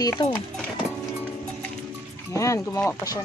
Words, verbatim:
dito. Yan, gumawa pa siya.